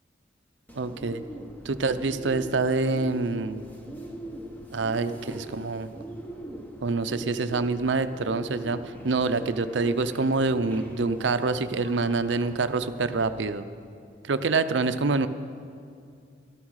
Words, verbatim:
Ok. ¿Tú te has visto esta de... mm, ay, que es como... O no sé si es esa misma de Tron, se llama. No, la que yo te digo es como de un, de un carro, así que el man anda en un carro súper rápido. Creo que la de Tron es como en un-